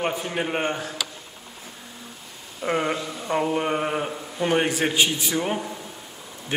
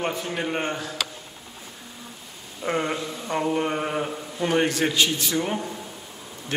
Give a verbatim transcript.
La finele uh, al uh, unui exercițiu